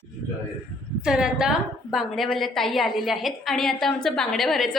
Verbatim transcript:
तर आता बांगड्यावाल्या ताई आलेल्या आहेत आणि आता आमचं बांगड्या भरायचं